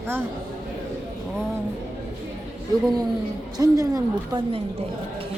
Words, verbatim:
아, 어, 요거는 천장은 못 받는데 이렇게